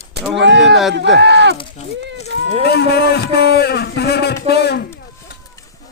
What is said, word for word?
Vamos ali,